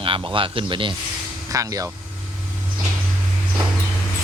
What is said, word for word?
งานบอกว่าขึ้นไปนี่ข้างเดียว